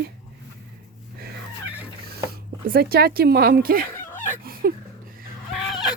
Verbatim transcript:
Затяті мамки.